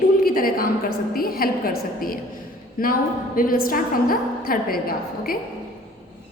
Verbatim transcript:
Tool की तरह काम कर सकती है, हेल्प कर सकती है. Now we will start from the third paragraph. Okay.